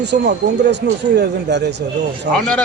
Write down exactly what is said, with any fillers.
કોંગ્રેસનું શું એજન્ડા રહેશે?